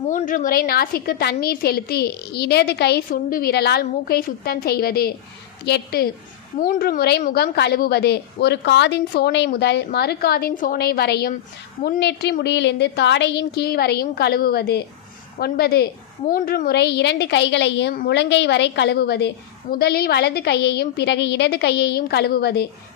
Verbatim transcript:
மூன்று முறை நாசிக்கு தண்ணீர் செலுத்தி இடது கை சுண்டு விரலால் மூக்கை சுத்தம் செய்வது. எட்டு. மூன்று முறை முகம் கழுவுவது. ஒரு காதின் சோனை முதல் மறு காதின் சோனை வரையும் முன்னெற்றி முடியிலிருந்து தாடையின் கீழ் வரையும் கழுவுவது. ஒன்பது. மூன்று முறை இரண்டு கைகளையும் முழங்கை வரை கழுவுவது. முதலில் வலது கையையும் பிறகு இடது கையையும் கழுவுவது.